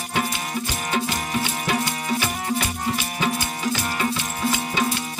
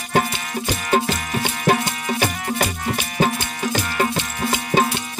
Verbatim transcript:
(no speech)